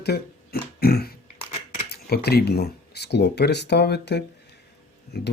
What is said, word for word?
Потрібно скло переставити.